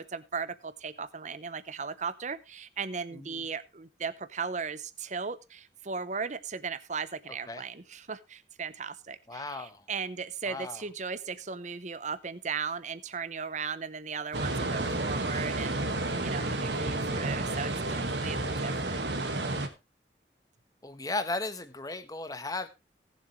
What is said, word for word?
it's a vertical takeoff and landing like a helicopter, and then Mhm. the the propellers tilt forward, so then it flies like an Okay. airplane. It's fantastic. Wow. And so the two Wow. joysticks will move you up and down and turn you around, and then the other ones will go forward and, you know, maneuver you through, so it's completely different. Well, yeah, that is a great goal to have.